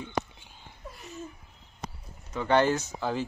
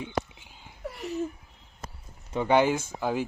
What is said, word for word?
तो गाइस अभी